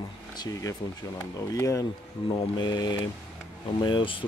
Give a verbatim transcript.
Sigue funcionando bien, no me, no me